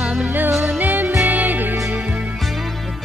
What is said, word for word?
I'm lonely.